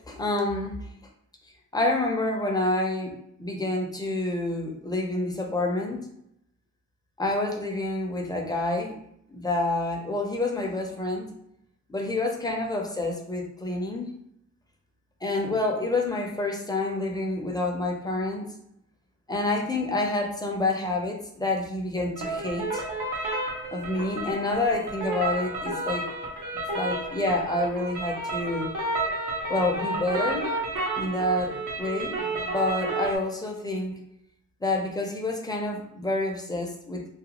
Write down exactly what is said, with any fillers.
Um, I remember when I began to live in this apartment, I was living with a guy that, well, he was my best friend, but he was kind of obsessed with cleaning. And well, it was my first time living without my parents. And I think I had some bad habits that he began to hate of me. And now that I think about it, it's like, it's like, yeah, I really had to, well, be better in that way. But I also think that because he was kind of very obsessed with